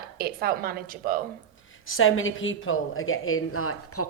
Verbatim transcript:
it felt manageable. So many people are getting like pop